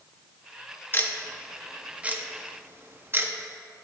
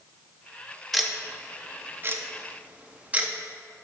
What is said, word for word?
(no speech)